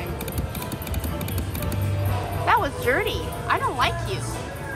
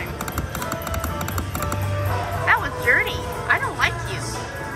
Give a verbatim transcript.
That was dirty. I don't like you.